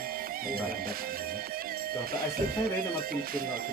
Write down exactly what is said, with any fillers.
Cho ta ai sẽ thấy đấy là mà tìm tìm nào